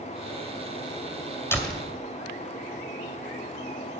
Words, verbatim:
(no speech)